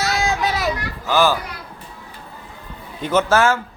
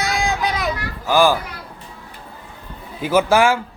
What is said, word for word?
হ্যাঁ কি করতাম